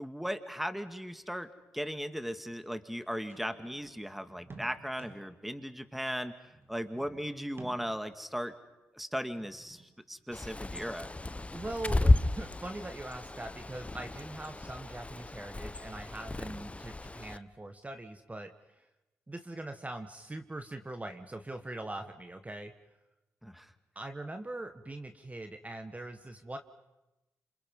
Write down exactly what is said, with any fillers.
What how did you start getting into this? Is it like, do you are you Japanese? Do you have, like, background? Have you ever been to Japan? Like, what made you wanna, like, start studying this sp specific era? Well, funny that you asked that because I do have some Japanese heritage and I have been to Japan for studies, but this is gonna sound super, super lame, so feel free to laugh at me, okay? I remember being a kid and there was this one